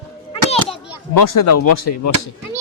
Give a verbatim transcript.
বসে দাও, বসে বসে